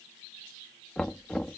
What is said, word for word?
(no speech)